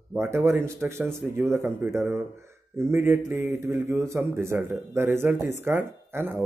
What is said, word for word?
whatever instructions we give the computer, immediately it will give some result. The result is called an output.